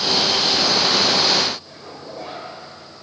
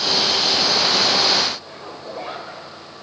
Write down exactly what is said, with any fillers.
(no speech)